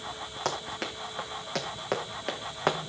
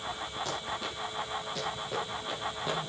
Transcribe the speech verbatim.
(no speech)